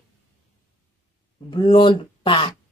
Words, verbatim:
blonde back.